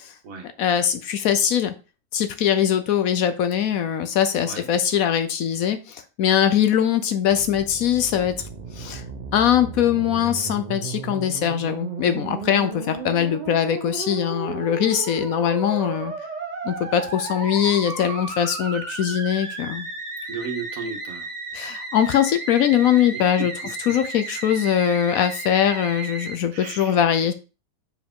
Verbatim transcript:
Ouais. Heu, c'est plus facile. Type riz risotto, riz japonais, heu, ça, c'est assez Ouais. facile à réutiliser. Mais un riz long type basmati, ça va être un peu moins sympathique en dessert, j'avoue. Mais bon, après, on peut faire pas mal de plats avec aussi, hein. Le riz, c'est normalement, heu, on peut pas trop s'ennuyer, il y a tellement de façons de le cuisiner que Le riz ne t'ennuie pas, alors? En principe, le riz ne m'ennuie pas. Je trouve toujours quelque chose, heu, à faire, heu, je je je peux toujours varier.